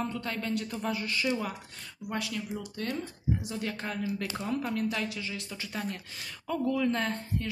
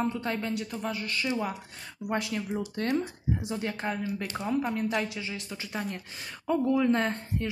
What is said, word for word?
Wam tutaj będzie towarzyszyła właśnie w lutym zodiakalnym bykom. Pamiętajcie, że jest to czytanie ogólne.